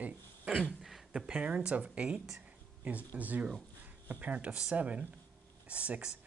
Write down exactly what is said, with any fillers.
eight. The parent of eight is zero. The parent of seven is six.